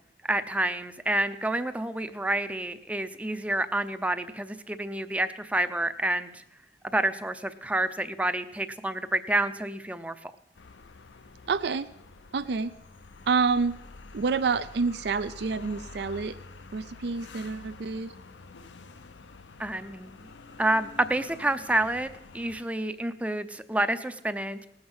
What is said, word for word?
at times, and going with the whole wheat variety is easier on your body because it's giving you the extra fiber and a better source of carbs that your body takes longer to break down, so you feel more full. Okay, okay. Um, what about any salads? Do you have any salad recipes that are good? I mean, um, a basic house salad usually includes lettuce or spinach,